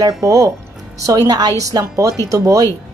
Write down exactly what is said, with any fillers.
po. So inaayos lang po, Tito Boy.